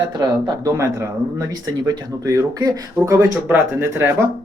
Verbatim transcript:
метра, так, до метра на відстані витягнутої руки. Рукавичок брати не треба.